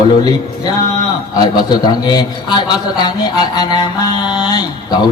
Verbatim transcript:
Lolitnya, ay basuh tangan, ay basuh tangan, ay anamai. Tahu